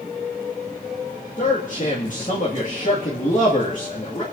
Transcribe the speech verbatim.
Search him, some of your sharking lovers, and the